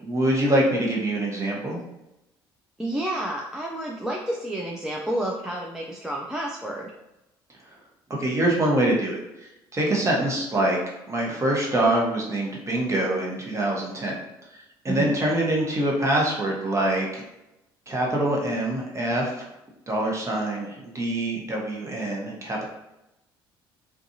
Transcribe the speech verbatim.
Would you like me to give you an example? Yeah, I would like to see an example of how to make a strong password. Okay, here's one way to do it. Take a sentence like, my first dog was named Bingo in two thousand ten, and then Hmm. turn it into a password like capital M F dollar sign D W N capital.